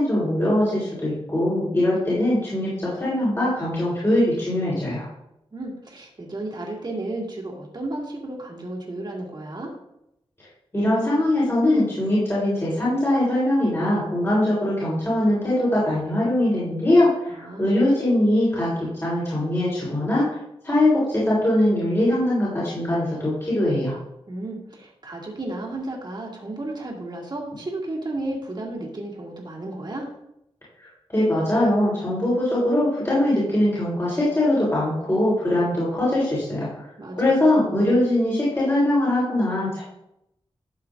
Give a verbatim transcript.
좀 어려워질 수도 있고, 이럴 때는 중립적 설명과 감정 조율이 중요해져요. 음, 의견이 다를 때는 주로 어떤 방식으로 감정을 조율하는 거야? 이런 상황에서는 중립적인 제삼자의 설명이나 공감적으로 경청하는 태도가 많이 활용이 되는데요. 아, 의료진이 각 입장을 정리해 주거나 사회복지사 또는 윤리상담가가 중간에서 돕기도 해요. 음, 가족이나 환자가 정보를 잘 몰라서 치료 결정에 부담을 느끼는 경우도 많은 거야? 네, 맞아요. 정보 부족으로 부담을 느끼는 경우가 실제로도 많고 불안도 커질 수 있어요. 맞아. 그래서 의료진이 쉽게 설명을 하거나